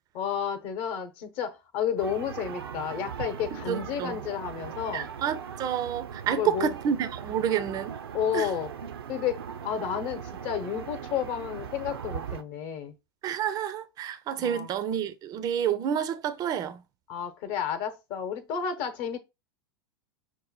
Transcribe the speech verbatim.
와 대단한 진짜 아 그 너무 재밌다. 약간 이렇게 그죠. 간질간질하면서 맞죠. 알 그걸 것 뭐 같은데 막 모르겠는. 어. 근데 아 나는 진짜 유부 초밥 생각도 못 했네. 아 재밌다. 아. 언니 우리 오 분만 쉬었다 또 해요. 아 그래 알았어. 우리 또 하자. 재밌